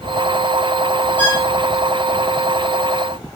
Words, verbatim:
(no speech)